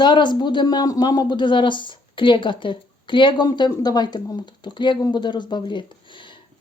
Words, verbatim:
Зараз буде, мама буде зараз клєгати. Клєгом, давайте, мамо, то клєгом буде розбавляти.